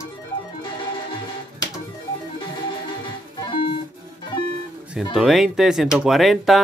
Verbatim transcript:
ciento veinte, ciento cuarenta.